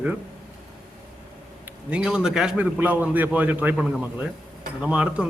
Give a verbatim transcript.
நீங்களும் இந்த காஷ்மீர் புலாவ் வந்து எப்போவாச்சும் ட்ரை பண்ணுங்க மக்களே. நம்ம அடுத்து